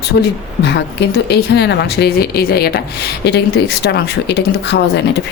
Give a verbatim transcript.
solid ভাগ, কিন্তু এইখানে না মাংসের এই যে এই জায়গাটা, এটা কিন্তু এক্সট্রা মাংস, এটা কিন্তু খাওয়া যায় না, এটা